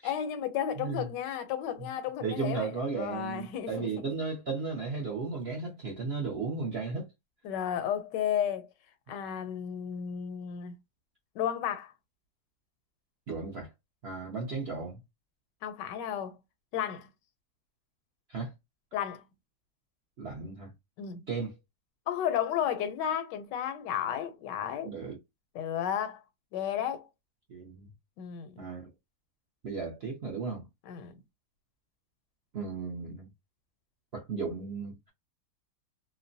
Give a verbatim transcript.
Ê, nhưng mà chơi phải trung thực nha, trung thực nha, trung thực Thì như chung thế thật vậy. rõ Rồi. ràng, tại vì tính nói tính nó nãy thấy đồ uống con gái thích thì tính nói đồ uống con trai thích. Rồi, ok. À, đồ ăn vặt. Đồ ăn vặt. À, bánh tráng trộn. Không phải đâu. Lạnh. Hả? Lạnh. Lạnh hả? Ừ. Kem. Ồ đúng rồi, chính xác, chính xác, giỏi, giỏi. Được. Được, ghê đấy. Kem. Ừ. À, bây giờ tiếp là đúng không? Ừ. Ừ. Vật dụng